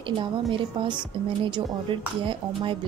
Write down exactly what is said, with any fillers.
अलावा मेरे पास मैंने जो ऑर्डर किया है ओ माई